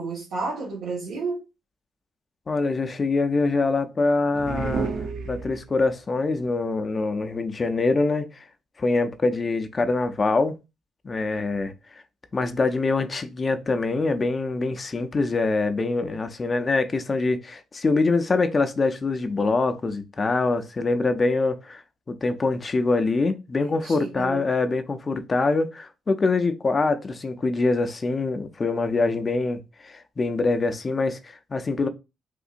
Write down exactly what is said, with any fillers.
o estado do Brasil? Olha, já cheguei a viajar lá para para Três Corações, no, no, no Rio de Janeiro, né? Foi em época de, de carnaval. É uma cidade meio antiguinha também, é bem, bem simples, é bem assim, né? né, É questão de se humilde, mas sabe aquela cidade toda de blocos e tal? Você lembra bem o, o tempo antigo ali, bem Antiga, confortável, né? é bem confortável. Foi coisa de quatro, cinco dias assim, foi uma viagem bem, bem breve assim, mas assim, pelo